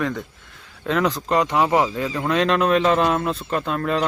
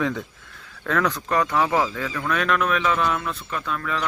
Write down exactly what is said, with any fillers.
ਪੈਂਦੇ ਇਹਨਾਂ ਨੂੰ ਸੁੱਕਾ ਥਾਂ ਭਾਲਦੇ ਆ ਤੇ ਹੁਣ ਇਹਨਾਂ ਨੂੰ ਵੇਲਾ ਆਰਾਮ ਨਾਲ ਸੁੱਕਾ ਥਾਂ ਮਿਲਿਆ।